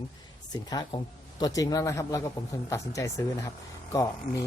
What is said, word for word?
สินค้าของตัวจริงแล้วนะครับแล้วก็ผมถึงตัดสินใจซื้อนะครับก็มี